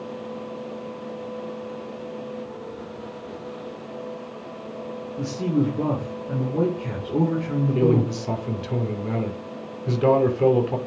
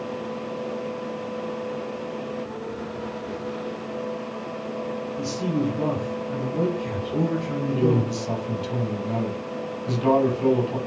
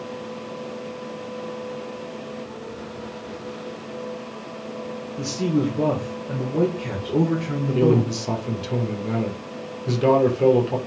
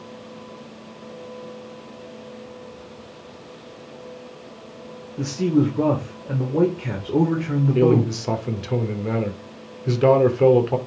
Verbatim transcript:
The sea was rough, and the whitecaps overturned the boat. Caleb softened tone and manner. His daughter fell upon